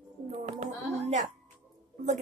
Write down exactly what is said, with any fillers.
Normal. Uh, no. Look at